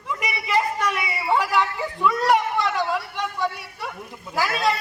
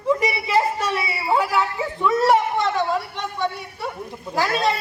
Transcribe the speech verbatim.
ಪುಟ್ಟಿನ ಕೇಸ್ನಲ್ಲಿ ಒಳಗಾಕಿ ಸುಳ್ಳು ಅಪವಾದ ಒನ್ ಪ್ಲಸ್ ಒನ್ ಇತ್ತು.